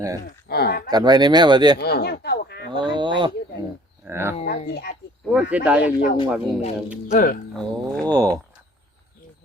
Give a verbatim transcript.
กันไว้ในแม่บ่ดิโอ้โอ้เสียดายอย่างเดียวงวดมึงเนี่ยโอ้